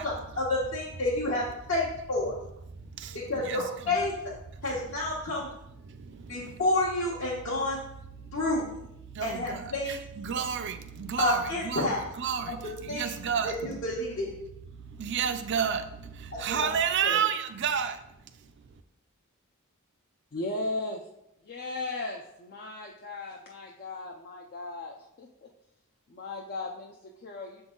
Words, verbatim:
of the thing that you have faith for. Because yes. your faith has now come before you and gone through oh, and has God. made glory, glory, glory, glory. Yes, God. That you believe in. Yes, God. Hallelujah, God. Yes, yes. My God, my God, my God. My God, Minister Carol, you